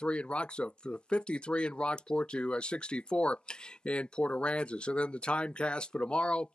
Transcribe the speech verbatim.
three in Rock, so fifty-three in Rockport to uh, sixty-four in Port Aransas. So then the time cast for tomorrow,